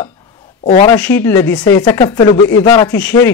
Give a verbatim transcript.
ورشيد الذي سيتكفل بإدارة الشركة